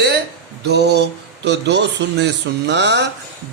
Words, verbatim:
दो, तो दो शून्य शून्य